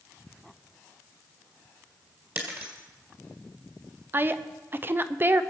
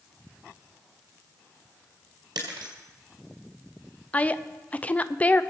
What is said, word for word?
I I cannot bear